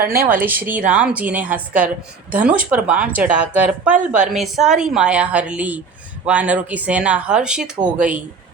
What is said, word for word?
करने वाले श्री राम जी ने हंसकर धनुष पर बाण चढ़ाकर पल भर में सारी माया हर ली। वानरों की सेना हर्षित हो गई।